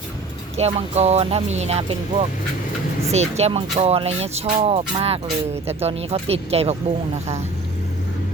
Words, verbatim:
แก้วมังกรถ้ามีนะเป็นพวกเศษแก้วมังกรอะไรเงี้ยชอบมากเลยแต่ตอนนี้เขาติดใจผักบุ้งนะคะ